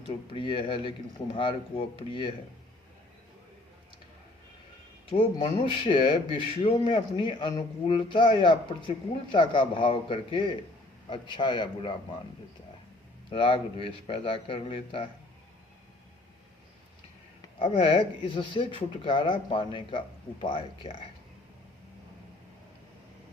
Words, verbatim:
तो प्रिय है, लेकिन कुम्हार को अप्रिय है। तो मनुष्य विषयों में अपनी अनुकूलता या प्रतिकूलता का भाव करके अच्छा या बुरा मान लेता है, राग द्वेष पैदा कर लेता है। अब है इससे छुटकारा पाने का उपाय क्या है।